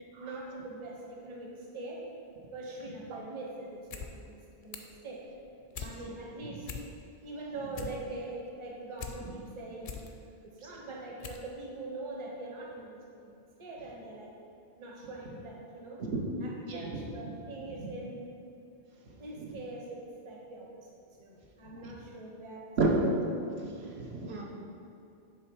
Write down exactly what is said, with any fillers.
not the best economic state, but Sri Lanka admits that it's not the best economic state. I mean, at least, even though like, they, like the government keeps saying it's not, but like, you know, the people know that they're not in this economic state and they're like not trying to like, you know, act yeah. much. But the thing is, in this case, it's like the opposite. So I'm not sure that.